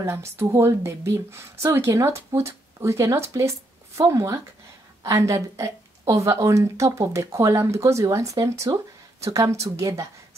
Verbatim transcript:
columns to hold the beam. So we cannot put, we cannot place formwork under uh, over on top of the column because we want them to to come together.